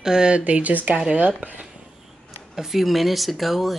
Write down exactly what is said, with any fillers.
Uh, they just got up a few minutes ago